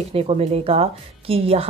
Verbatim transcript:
देखने को मिलेगा कि यहाँ